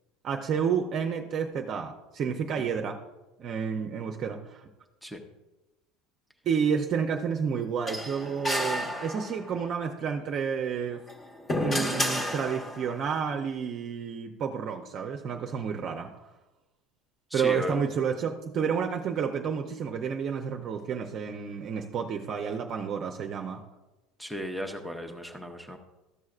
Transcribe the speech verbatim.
H U N T Z A. Significa hiedra en, en euskera. Sí. Y esos tienen canciones muy guays. Luego, es así como una mezcla entre mm, tradicional y pop rock, ¿sabes? Una cosa muy rara. Pero Sí, está muy chulo. De hecho, tuvieron una canción que lo petó muchísimo, que tiene millones de reproducciones en, en Spotify, Alda Pangora se llama. sí, ya sé cuál es, me suena, me suena.